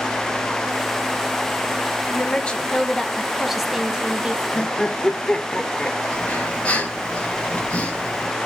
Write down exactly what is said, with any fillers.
The merchant loaded up the precious things from the gift.